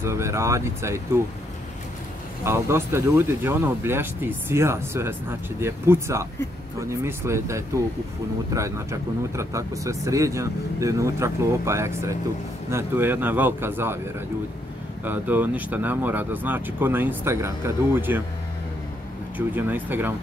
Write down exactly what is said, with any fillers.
Zove radnica i tu. Ali dosta ljudi gdje ono blješti, sija sve, znači gdje puca, oni misle da je tu uf, unutra, znači ako unutra tako sve sređeno, da je unutra klopa ekstra tu. Ne, tu je jedna velika zavjera ljudi. Do ništa ne mora da znači, ko na Instagram kad uđem, znači uđem na Instagram,